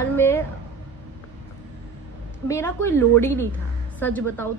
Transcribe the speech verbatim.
में मेरा कोई लोड ही नहीं था, सच बताऊं